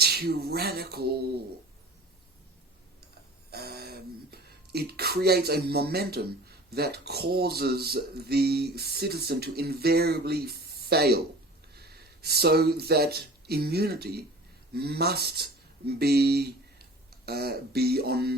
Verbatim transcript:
tyrannical, um, it creates a momentum that causes the citizen to invariably fail, so that immunity must be uh, be on